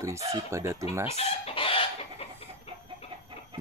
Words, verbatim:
nutrisi pada tunas.